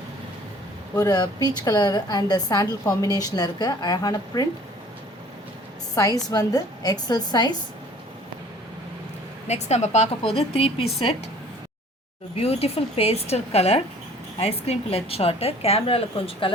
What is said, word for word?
ஒரு peach colour and சாண்டில் காம்பினேஷனில் இருக்க அழகான பிரிண்ட். சைஸ் வந்து எக்ஸல் சைஸ். நெக்ஸ்ட் நம்ம பார்க்க போது three piece set. Beautiful pastel colour ice cream colour chart. கேமராவில் கொஞ்சம் கலர்